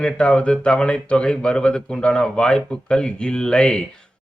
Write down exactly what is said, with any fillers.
பதினெட்டாவது தவணை தொகை வருவதற்கு உண்டான வாய்ப்புகள் இல்லை.